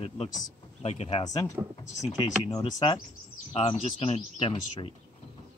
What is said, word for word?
It looks like it hasn't, just in case you notice that. I'm just going to demonstrate.